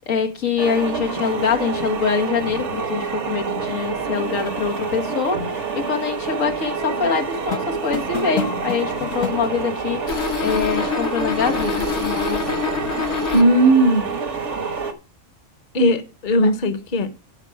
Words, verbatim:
é, que a gente já tinha alugado, a gente alugou ela em janeiro, porque a gente ficou com medo de ser alugada para outra pessoa. E quando a gente chegou aqui, a gente só foi lá e buscou nossas coisas e veio. Aí a gente comprou os móveis aqui, é, a gente comprou na Gazeta. Hum. E eu não sei o que é.